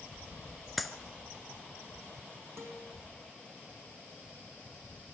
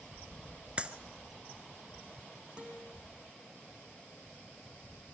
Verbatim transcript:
(no speech)